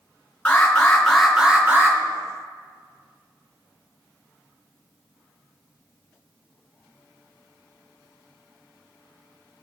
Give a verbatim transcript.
(no speech)